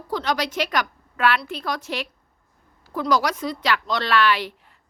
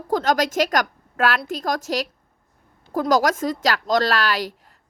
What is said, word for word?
คุณเอาไปเช็คกับร้านที่เขาเช็คคุณบอกว่าซื้อจากออนไลน์